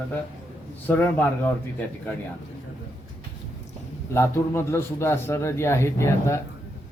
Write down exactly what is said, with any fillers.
आता सरळ मार्गावरती त्या ठिकाणी आणलं. लातूरमधलं सुद्धा असणारं जे आहे ते आता